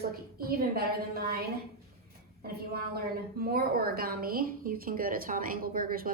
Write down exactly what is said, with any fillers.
look even better than mine. And if you want to learn more origami, you can go to Tom Engelberger's website.